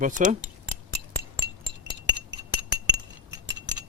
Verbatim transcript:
butter.